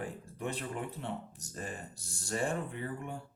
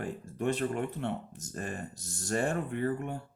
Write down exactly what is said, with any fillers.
dois vírgula oito não, é zero vírgula